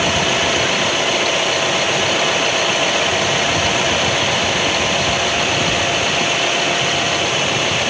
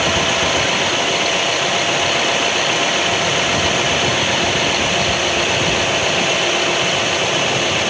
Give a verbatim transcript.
(no speech)